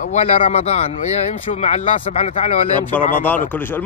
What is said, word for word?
ولا رمضان يمشوا مع الله سبحانه وتعالى ولا يمشوا مع رمضان وكل شيء.